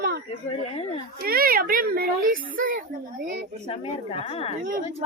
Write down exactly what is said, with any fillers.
அப்படியே மெல்லிசா செமையா இருக்கா?